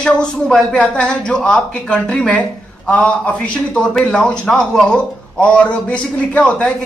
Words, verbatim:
उस मोबाइल पे आता है जो आपके कंट्री में ऑफिशियली तौर पे लॉन्च ना हुआ हो। और बेसिकली क्या होता है कि